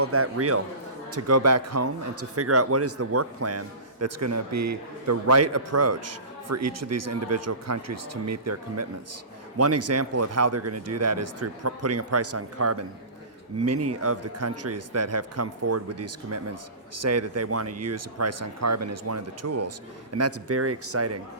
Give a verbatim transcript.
that real, to go back home and to figure out what is the work plan that's going to be the right approach for each of these individual countries to meet their commitments. One example of how they're going to do that is through pr- putting a price on carbon. Many of the countries that have come forward with these commitments say that they want to use a price on carbon as one of the tools, and that's very exciting.